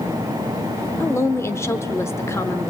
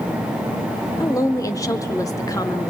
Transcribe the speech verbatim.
How lonely and shelterless the common